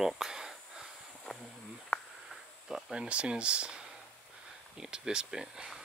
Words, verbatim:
rock. Um, but then as soon as you get to this bit,